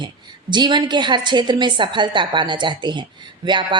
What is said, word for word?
जीवन के हर क्षेत्र में सफलता पाना चाहते हैं, व्यापार